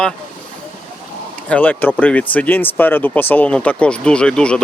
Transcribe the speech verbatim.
Електропривід сидінь спереду по салону також дуже і дуже